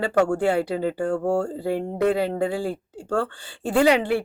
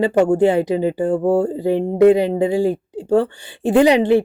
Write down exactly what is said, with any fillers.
പകുതി ആയിട്ടുണ്ട് കേട്ടോ. അപ്പോൾ രണ്ട് രണ്ടര ലിറ്റർ ഇപ്പോൾ ഇത് രണ്ട് ലിറ്റർ